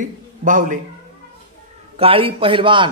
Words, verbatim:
बाहुले. काळी पहिलवान